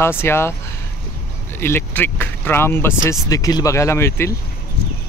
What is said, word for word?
या electric tram buses देखील बघायला मिळतील।